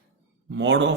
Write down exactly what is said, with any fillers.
mod of